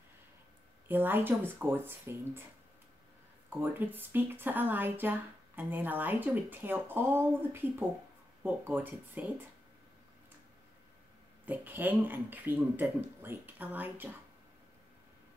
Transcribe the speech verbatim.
Elijah was God's friend. God would speak to Elijah, and then Elijah would tell all the people what God had said. The king and queen didn't like Elijah.